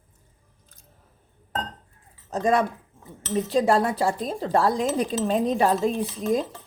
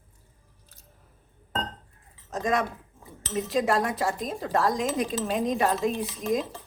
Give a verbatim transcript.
अगर आप मिर्चें डालना चाहती हैं तो डाल लें, लेकिन मैं नहीं डाल रही इसलिए